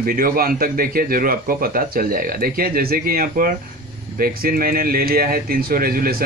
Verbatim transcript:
Video को अंत तक देखिए, जरूर आपको पता चल जाएगा। देखिए जैसे कि यहाँ पर वैक्सीन मैंने ले लिया है तीन सौ रेजुलेशन